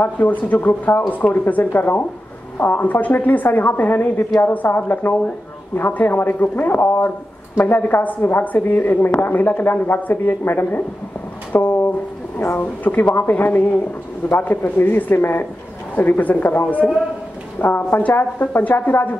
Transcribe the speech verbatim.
की ओर से जो ग्रुप था उसको रिप्रेजेंट कर रहा हूँ। अनफॉर्चुनेटली सर यहाँ पे है नहीं, डीपीआरओ साहब लखनऊ यहाँ थे हमारे ग्रुप में, और महिला विकास विभाग से भी एक महिला महिला कल्याण विभाग से भी एक मैडम है। तो चूँकि वहाँ पे है नहीं विभाग के प्रतिनिधि, इसलिए मैं रिप्रेजेंट कर रहा हूँ उसे। पंचायत पंचायती राज